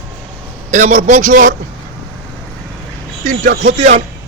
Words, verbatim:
এই আমার বংশধর তিনটা খতিয়ান